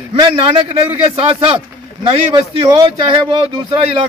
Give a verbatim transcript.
मैं नानक नगर के साथ साथ नई बस्ती हो चाहे वो दूसरा इलाका